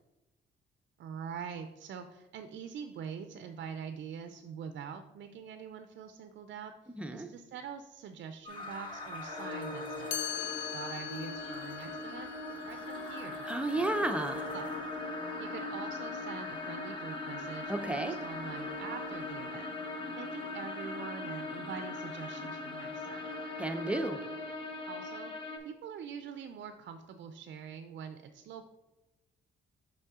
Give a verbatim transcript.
Right. So, an easy way to invite ideas without making anyone feel singled out is Hmm. to set a suggestion box or a sign that says, "Got ideas for our next event? Write them here," Oh, or yeah. "Thumbs up." You could also send a friendly group message or post Okay. online after the event, thanking everyone and inviting suggestions for next time. Can do. Also, people are usually more comfortable sharing when it's local